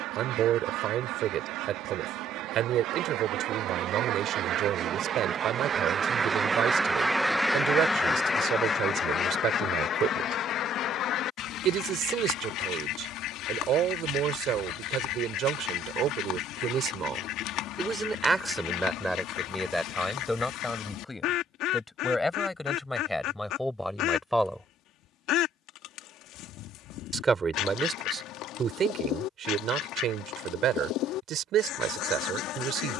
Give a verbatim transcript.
on board a fine frigate at Plymouth, and the interval between my nomination and joining was spent by my parents in giving advice to me, and directions to the several tradesmen respecting my equipment. It is a sinister page, and all the more so because of the injunction to open with pianissimo. It was an axiom in mathematics with me at that time, though not found in clear, that wherever I could enter my head, my whole body might follow. Discovery to my mistress, who, thinking she had not changed for the better, dismissed my successor and received